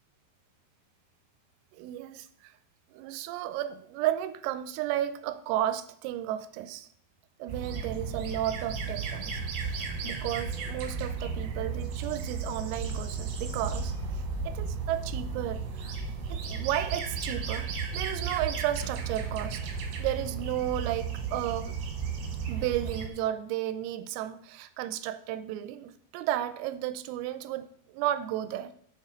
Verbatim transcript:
Yes. So uh, when it comes to like a cost thing of this, where there is a lot of difference, because most of the people they choose these online courses because it is a cheaper. It's, why it's cheaper? There is no infrastructure cost. There is no like um, buildings or they need some constructed buildings. To that, if the students would not go there,